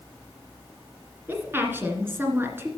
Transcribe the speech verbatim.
This action, somewhat too